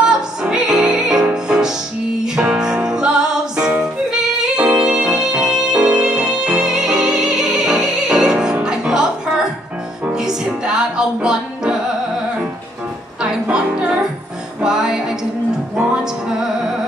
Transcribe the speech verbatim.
loves me. She loves me. I love her. Isn't that a wonder? I wonder why I didn't want her.